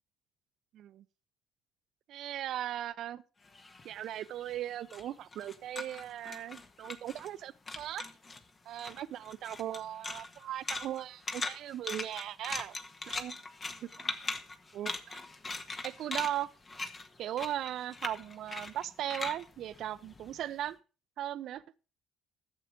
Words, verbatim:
Ừ. Thế à, dạo này tôi cũng học được cái à, cũng cũng có cái sở thích mới. À, bắt đầu trồng à, hoa trong à, cái vườn nhà á. Đây, ừ, Ecuador kiểu à, hồng à, pastel ấy về trồng cũng xinh lắm, thơm nữa.